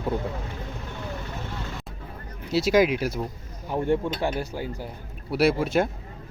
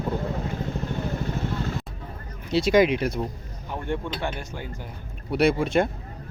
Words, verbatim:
रुपये. याची काय डिटेल्स भाऊ? हा उदयपूरचा आलेस लाईनचा आहे. उदयपूरच्या